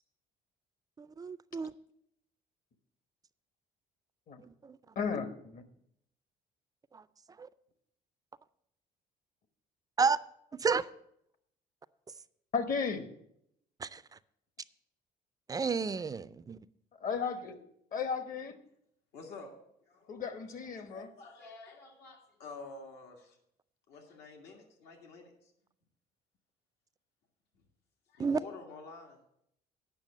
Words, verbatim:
Uh, Hakeem. Hey. Hey, Hakeem. Hey, Hakeem. What's up? Who got them ten, bro? Uh, what's the name? Linux? Nike Linux. Order them online.